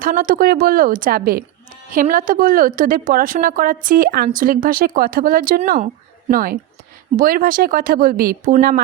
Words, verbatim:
মাথা নত করে বলল, যাবে। হেমলতা বলল, তোদের পড়াশোনা করাচ্ছি আঞ্চলিক ভাষায় কথা বলার জন্য নয়, বইয়ের ভাষায় কথা বলবি। পূর্ণা